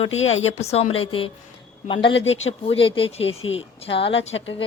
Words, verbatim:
తోటి అయ్యప్ప స్వాములు అయితే మండల దీక్ష పూజ అయితే చేసి చాలా చక్కగా